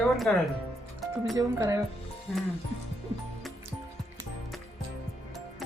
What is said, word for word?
जेवण करायला तुम्ही जेवण करायला